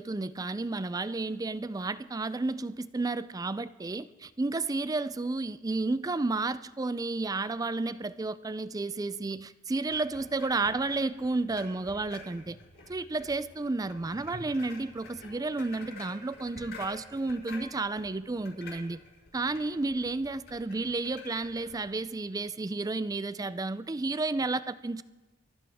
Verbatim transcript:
తుంది. కానీ మన వాళ్ళు ఏంటి అంటే వాటికి ఆదరణ చూపిస్తున్నారు కాబట్టే ఇంకా సీరియల్సు ఇ ఇంకా మార్చుకొని ఈ ఆడవాళ్ళనే ప్రతి ఒక్కళ్ళని చేసేసి సీరియల్‌లో చూస్తే కూడా ఆడవాళ్ళే ఎక్కువుంటారు మగవాళ్ళ కంటే. సో, ఇట్లా చేస్తూ ఉన్నారు. మన వాళ్ళేంటంటే ఇప్పుడు ఒక సీరియల్ ఉందంటే దాంట్లో కొంచెం పాజిటివ్ ఉంటుంది. చాలా నెగెటివ్ ఉంటుందండి. కానీ వీళ్ళేం జేస్తారు వీళ్ళేయ్యో ప్లాన్‌లేసి అవేసి, ఇవేసి హీరోయిన్‌ని ఏదో చేద్దాం అనుకుంటే హీరోయిన్ ఎలా తప్పించు